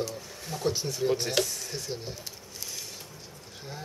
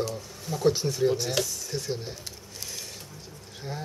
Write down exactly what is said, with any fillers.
まあこっちにするよね。ですよね。